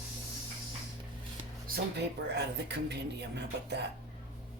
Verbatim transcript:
some paper out of the compendium. How about that?